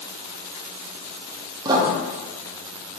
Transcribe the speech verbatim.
(no speech)